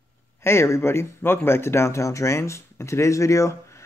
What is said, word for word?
Hey everybody, welcome back to Downtown Trains. In today's video,